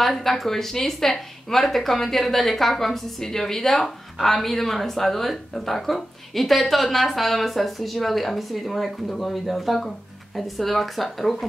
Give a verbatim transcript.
Tako već niste i morate komentirati dalje kako vam se svidio video, a mi idemo na sladoled, jel' tako? I to je to od nas, nadamo se da ste uživali, a mi se vidimo u nekom drugom videu, jel' tako? Ajde sad ovako sa rukom.